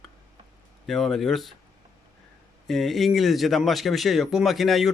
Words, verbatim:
Devam ediyoruz. Ee, İngilizceden başka bir şey yok. Bu makine yurt